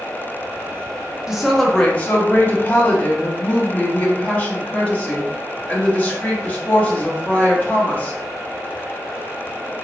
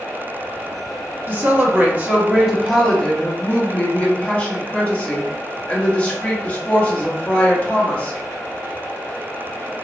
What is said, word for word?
To celebrate so great a paladin have moved me the impassioned courtesy and the discreet discourses of Friar Thomas.